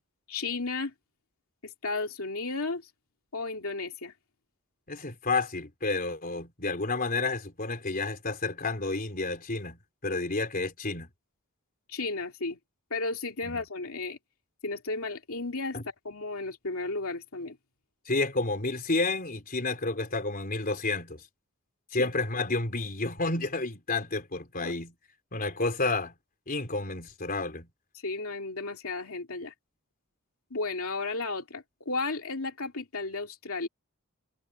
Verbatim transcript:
¿China, Estados Unidos o Indonesia? Ese es fácil, pero de alguna manera se supone que ya se está acercando India a China, pero diría que es China. China, sí. Pero sí tienes Ujú. razón. Eh, si no estoy mal, India está como en los primeros lugares también. Sí, es como mil cien y China creo que está como en mil doscientos. Sí. Siempre es más de un billón de habitantes por país. Una cosa inconmensurable. Sí, no hay demasiada gente allá. Bueno, ahora la otra. ¿Cuál es la capital de Australia?